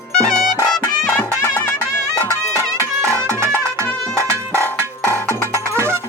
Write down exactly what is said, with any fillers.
(no speech)